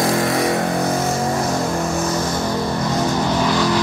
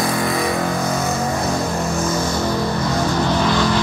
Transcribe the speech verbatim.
(no speech)